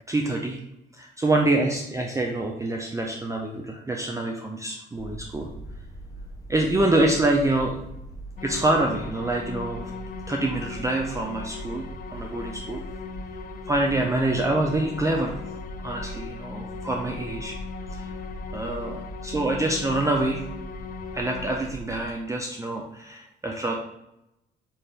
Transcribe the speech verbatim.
three thirty. So one day I, s- I said, no, okay, let's let's run away, let's run away from this boarding school. It's, even though it's like you know, it's far away, you know, like you know, thirty minutes drive from my school, from my boarding school. Finally, I managed. I was very clever, honestly, you know, for my age. Uh, so I just you know, run away. I left everything behind. Just you know, left up